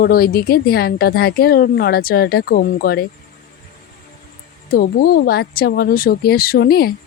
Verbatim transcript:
ওর ওইদিকে ধ্যানটা থাকে আর ওর নড়াচড়াটা কম করে। তবুও বাচ্চা মানুষ ও কি আর শোনে।